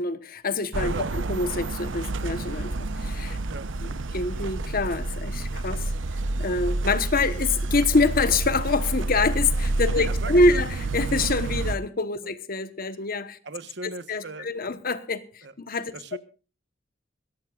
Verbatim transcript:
Also ich meine, auch mit homosexuellen Pärchen einfach. Ja. Irgendwie, klar, ist echt krass. Äh, manchmal geht es mir manchmal auch auf den Geist, da denke Ja, sag ich, mal. er ist schon wieder ein homosexuelles Pärchen. Ja, Aber es das ist Schöne jetzt ist, sehr äh, schön, aber ja, hat es das Schö